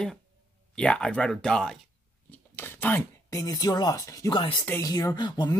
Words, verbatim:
Yeah, I'd rather die. Fine, then it's your loss. You gotta stay here while